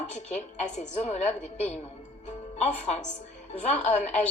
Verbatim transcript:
appliquée à ses homologues des pays membres. En France, vingt hommes âgés